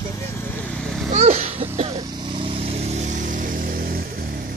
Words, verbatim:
corriendo.